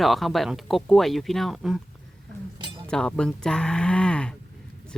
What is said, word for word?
ดอกข้างใบของกบกล้วยอยู่พี่น้องจอบเบิ่งจ้า